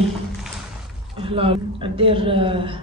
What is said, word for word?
ندير